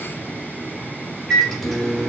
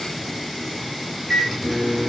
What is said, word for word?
(no speech)